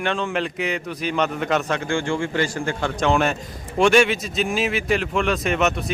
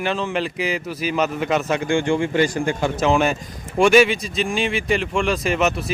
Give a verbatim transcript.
ਇਹਨਾਂ ਨੂੰ ਮਿਲ ਕੇ ਤੁਸੀਂ ਮਦਦ ਕਰ ਸਕਦੇ ਹੋ। ਜੋ ਵੀ ਆਪਰੇਸ਼ਨ ਤੇ ਖਰਚਾ ਆਉਣਾ ਹੈ ਉਹਦੇ ਵਿੱਚ ਜਿੰਨੀ ਵੀ ਤਿਲ ਫੁੱਲ ਸੇਵਾ ਤੁਸੀਂ